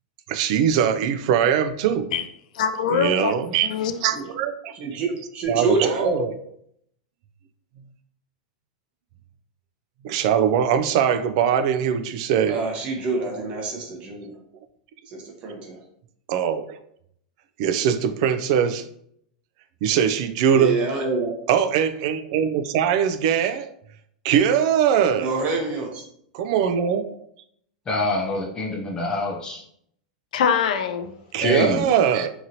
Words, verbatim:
She's uh, Ephraim too. You know, she, she Jewish. Shalom. I'm sorry, Gabar. I didn't hear what you said. Uh, she Judah. I think that's Sister Judah. Sister Princess. Oh, yeah, Sister Princess. You said she Judah. Yeah. Oh, and and, and Messiah's Gad. Good. Come on, now. Ah, oh, the kingdom in the house. Kind. Good.